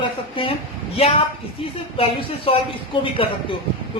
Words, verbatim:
कर सकते हैं, या आप इसी से वैल्यू से सॉल्व इसको भी कर सकते हो।